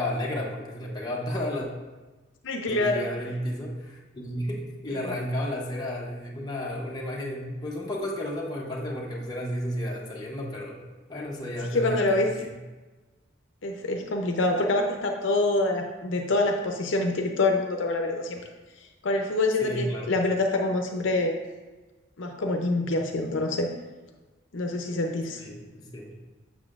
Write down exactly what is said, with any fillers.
alegra porque se le pegaba toda la Sí, claro. telita del piso y, y le arrancaba la cera. Una, una imagen, pues un poco asquerosa por mi parte porque pues era así suciedad saliendo, pero bueno, eso ya Sí, es que cuando lo será. ves es, es complicado, porque aparte está toda la- de todas las posiciones, tiene todo el mundo toca la pelota siempre. Con el fútbol siento Sí, que la claro. pelota está como siempre más como limpia, siento, no sé. No sé si sentís. Sí, sí.